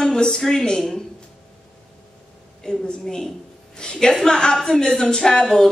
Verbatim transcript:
was screaming, it was me. Yes, my optimism traveled